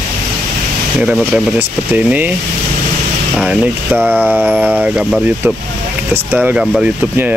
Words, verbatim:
Ini remote-remotenya seperti ini. Nah, ini kita gambar YouTube, kita setel gambar YouTube-nya ya.